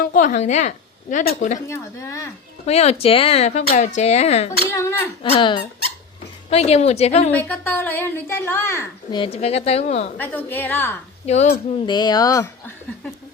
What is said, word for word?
có hàng thế nó đâu cũng đây không hiểu chế phát vào chế không nghĩ lắm nè ờ không chỉ một chế phát một cái tơ lại nó cháy lo à nè chỉ phải cái tơ không bài tôi kể đó vô để ờ